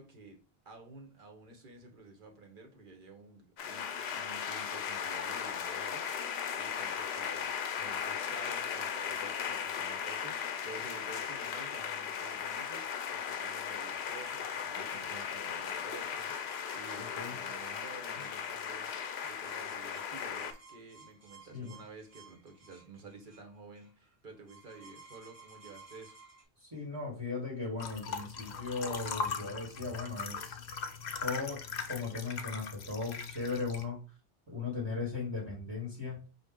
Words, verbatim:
que aún, aún estoy en ese proceso de aprender porque ya llevo un, un, un que me comentaste sí. Una vez que de pronto quizás no saliste tan joven, pero te fuiste a vivir solo, ¿cómo llevaste eso? Sí, no, fíjate que bueno, al principio yo decía, bueno, es todo, como tú mencionaste, todo chévere uno, uno tener esa independencia,